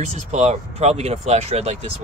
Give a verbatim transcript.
Bruce is probably going to flash red like this one.